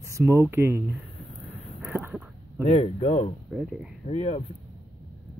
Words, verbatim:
Smoking. There, go. Ready. Hurry up.